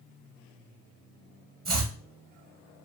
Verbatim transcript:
(no speech)